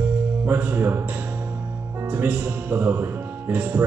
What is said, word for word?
Montreal, to mission dot o v. It is